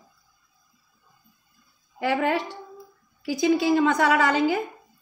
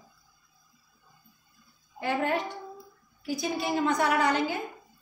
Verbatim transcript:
Everest kitchen king मसाला डालेंगे।